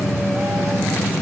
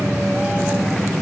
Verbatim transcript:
(no speech)